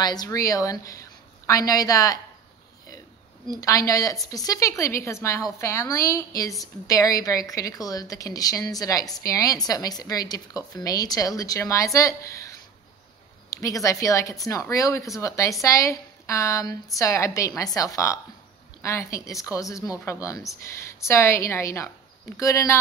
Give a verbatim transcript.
is real. And I know that I know that specifically because my whole family is very, very critical of the conditions that I experience, so it makes it very difficult for me to legitimize it because I feel like it's not real because of what they say. Um, so I beat myself up, and I think this causes more problems. So, you know, you're not good enough.